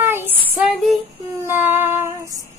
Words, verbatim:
Ay, sardinas.